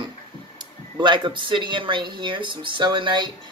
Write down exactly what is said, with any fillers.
black obsidian right here, some selenite,